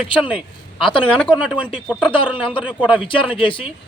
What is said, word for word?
సెక్షన్ని అతను వెనుకున్నటువంటి కుట్రదారులను అందరినీ కూడా విచారణ చేసి